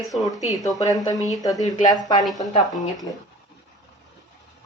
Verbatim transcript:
सोडती तोपर्यंत मी इथं दीड ग्लास पाणी पण तापून घेतले.